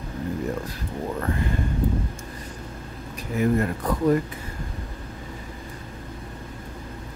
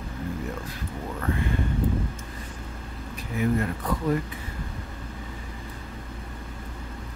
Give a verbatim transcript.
Maybe that was four. Okay, we gotta click.